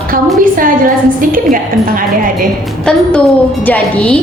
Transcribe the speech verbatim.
Kamu bisa jelasin sedikit nggak tentang A D H D? Tentu. Jadi